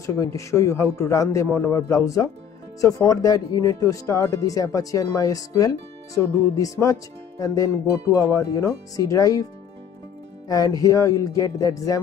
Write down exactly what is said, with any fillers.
also going to show you how to run them on our browser. So for that you need to start this Apache and MySQL. So do this much and then go to our you know C drive, and here you'll get that XAMPP